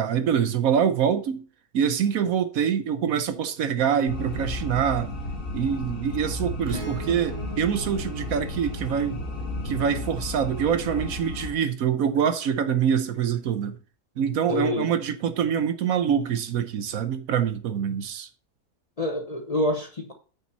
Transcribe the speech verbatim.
Aí beleza, eu vou lá, eu volto, e assim que eu voltei, eu começo a postergar e procrastinar e, e as loucuras, porque eu não sou o tipo de cara que, que vai que vai forçado. Eu ativamente me divirto, eu, eu gosto de academia, essa coisa toda. Então é, um- é uma Sim. dicotomia muito maluca isso daqui, sabe? Pra mim, pelo menos. É, eu acho que.